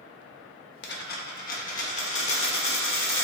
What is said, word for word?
(no speech)